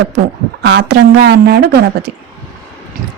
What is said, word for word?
చెప్పు ఆత్రంగా అన్నాడు గణపతి.